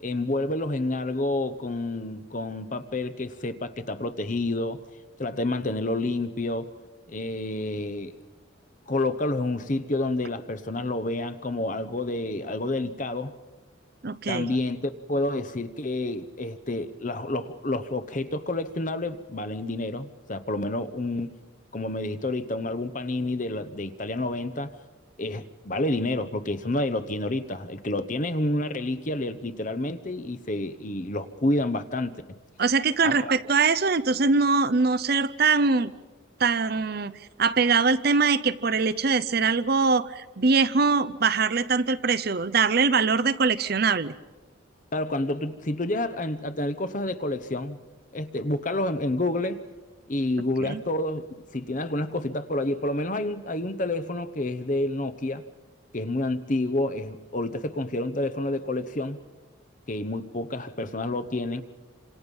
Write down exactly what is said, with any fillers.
envuélvelos en algo con, con papel que sepa que está protegido, trata de mantenerlo limpio, eh, colócalos en un sitio donde las personas lo vean como algo, de, algo delicado. Okay. También te puedo decir que este, la, los, los objetos coleccionables valen dinero, o sea, por lo menos un, como me dijiste ahorita, un álbum Panini de, la, de Italia noventa es, vale dinero, porque eso nadie lo tiene ahorita. El que lo tiene es una reliquia literalmente y, se, y los cuidan bastante. O sea que con respecto a eso, entonces no, no ser tan, tan apegado al tema de que por el hecho de ser algo viejo, bajarle tanto el precio, darle el valor de coleccionable. Claro, cuando tú, si tú llegas a, a tener cosas de colección, este, buscarlos en, en Google y okay. googlear todo, si tienes algunas cositas por allí. Por lo menos hay un, hay un teléfono que es de Nokia, que es muy antiguo, es, ahorita se considera un teléfono de colección, que muy pocas personas lo tienen.